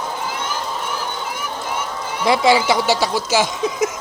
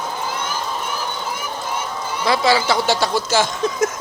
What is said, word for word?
Ba, parang takot na takot ka.